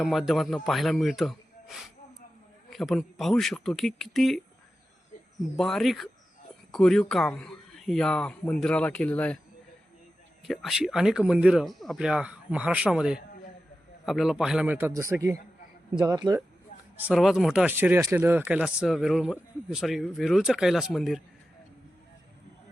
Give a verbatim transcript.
माध्यमातून पाहायला मिळतं की आपण पाहू शकतो की किती बारीक कोरीव काम या मंदिराला केलेलं आहे की अशी अनेक मंदिरं आपल्या महाराष्ट्रामध्ये आपल्याला पाहायला मिळतात. जसं की जगातलं सर्वात मोठं आश्चर्य असलेलं कैलास वेरूळ सॉरी वेरूळचं कैलास मंदिर